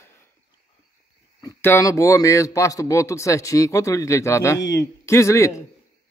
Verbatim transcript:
Tando boa mesmo, pasto bom, tudo certinho. Quanto litro de leite ela dá? quinze litros?